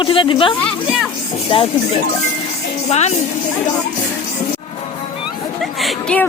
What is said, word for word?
উঠিলে দিবা वन